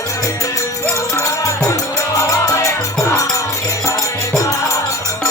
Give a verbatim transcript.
(no speech)